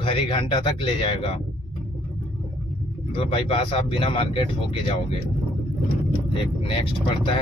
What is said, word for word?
हरी घंटा तक ले जाएगा, मतलब बाईपास आप बिना मार्केट होके जाओगे। एक नेक्स्ट पड़ता है